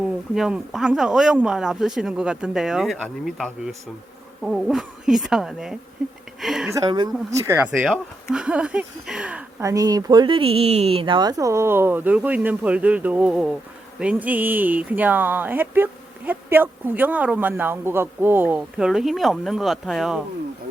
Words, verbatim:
오, 그냥 항상 어용만 앞서시는 것 같은데요. 네, 아닙니다. 그것은. 오, 이상하네. 이상하면 치과 가세요. 아니, 벌들이 나와서 놀고 있는 벌들도 왠지 그냥 햇볕, 햇볕 구경하러만 나온 것 같고 별로 힘이 없는 것 같아요. 음,